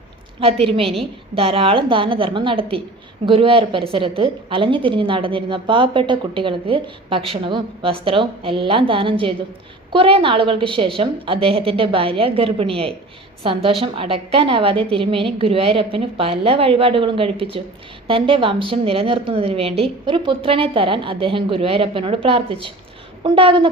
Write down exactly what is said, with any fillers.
ആ തിരുമേനി ധാരാളം ദാനധർമ്മം നടത്തി. ഗുരുവായൂർ പരിസരത്ത് അലഞ്ഞു തിരിഞ്ഞ് നടന്നിരുന്ന പാവപ്പെട്ട കുട്ടികൾക്ക് ഭക്ഷണവും വസ്ത്രവും എല്ലാം ദാനം ചെയ്തു. കുറേ നാളുകൾക്ക് ശേഷം അദ്ദേഹത്തിൻ്റെ ഭാര്യ ഗർഭിണിയായി. സന്തോഷം അടക്കാനാവാതെ തിരുമേനി ഗുരുവായൂരപ്പന് പല വഴിപാടുകളും കഴിപ്പിച്ചു. തൻ്റെ വംശം നിലനിർത്തുന്നതിന് വേണ്ടി ഒരു പുത്രനെ തരാൻ അദ്ദേഹം ഗുരുവായൂരപ്പനോട് പ്രാർത്ഥിച്ചു. ഉണ്ടാകുന്ന